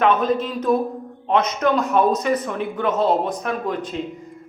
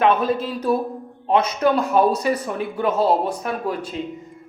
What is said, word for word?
তাহলে কিন্তু অষ্টম হাউসে শনি গ্রহ অবস্থান করছে।